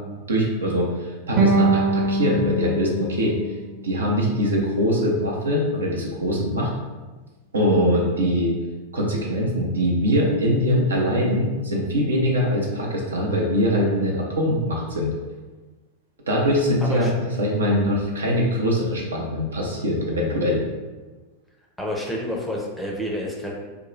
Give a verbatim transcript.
durch also, Pakistan attackieren, weil die halt wissen: Okay, die haben nicht diese große Waffe oder diese große Macht und die Konsequenzen, die wir Indien erleiden, sind viel weniger als Pakistan, weil wir halt 'ne Atommacht sind. Dadurch sind Aber ja, st sage ich mal, noch keine größere Spannungen passiert, eventuell. aber stell dir mal vor, es, äh, wäre eskaliert.